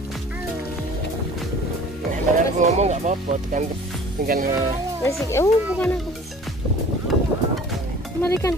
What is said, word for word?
Nah, aku ngomong nggak apa-apa, kan tinggal. Oh, bukan aku. Kembalikan.